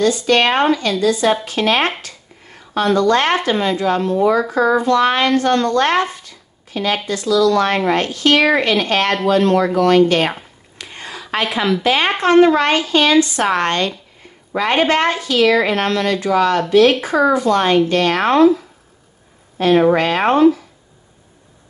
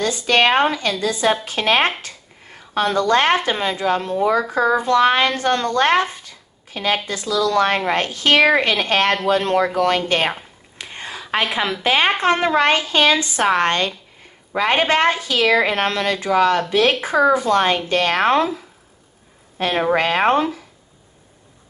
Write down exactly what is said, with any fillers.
this down and this up connect. On the left, I'm going to draw more curved lines on the left, connect this little line right here, and add one more going down. I come back on the right hand side, right about here, and I'm going to draw a big curved line down and around